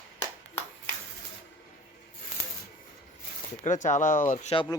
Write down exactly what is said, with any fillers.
ఇక్కడ చాలా వర్క్ షాపులు